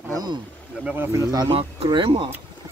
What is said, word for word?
Dami ako na pinatalo. Makrema.